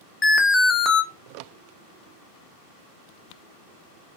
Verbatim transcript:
(no speech)